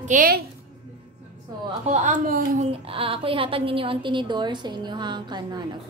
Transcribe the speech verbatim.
Okay? So, ako among uh, ako ihatag ninyo ang tinidor sa inyohang kanan.